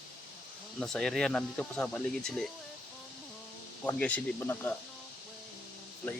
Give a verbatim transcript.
nasa area, nandito pa sa paligid sila. Kuhan guys, hindi pa naka fly